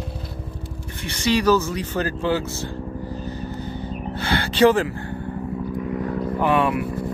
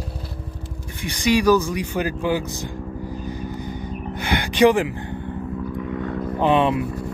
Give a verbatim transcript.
If you see those leaf-footed bugs, kill them. Um,